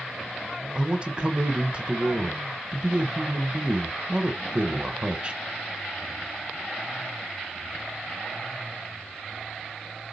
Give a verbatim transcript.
I want to come out into the world, to be a human being, not a thing or hutch.